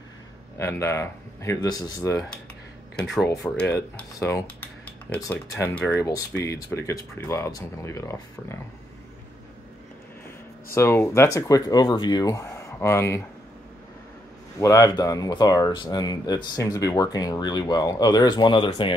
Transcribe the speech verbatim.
And uh, here, this is the control for it. So it's like ten variable speeds, but it gets pretty loud, so I'm going to leave it off for now. So that's a quick overview on what I've done with ours, and it seems to be working really well. Oh, there is one other thing